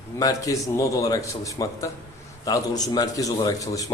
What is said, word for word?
merkez nod olarak çalışmakta. Daha doğrusu merkez olarak çalışmakta.